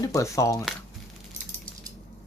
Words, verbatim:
ไม่เปิดซองอ่ะ